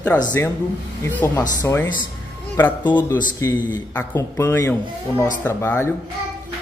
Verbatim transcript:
trazendo informações para todos que acompanham o nosso trabalho.